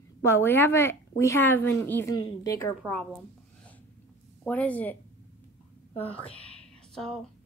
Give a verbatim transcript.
But we have a we have an even bigger problem. What is it? Okay, so